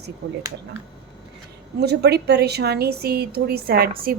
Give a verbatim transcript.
इसी को लेकर ना मुझे बड़ी परेशानी सी, थोड़ी सैड सी